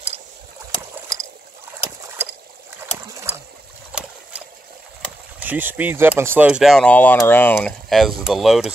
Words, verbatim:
She speeds up and slows down all on her own as the load is